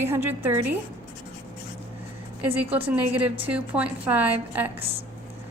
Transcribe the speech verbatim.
three hundred thirty is equal to negative two point five x.